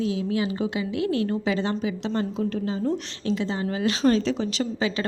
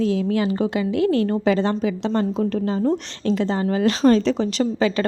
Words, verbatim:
ఏమీ అనుకోకండి, నేను పెడదాం పెడదాం అనుకుంటున్నాను, ఇంకా దానివల్ల అయితే కొంచెం పెట్టడం